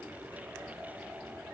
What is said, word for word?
(no speech)